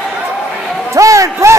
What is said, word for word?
Turn, press.